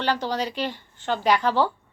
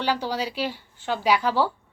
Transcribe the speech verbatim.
বললাম তোমাদেরকে সব দেখাবো।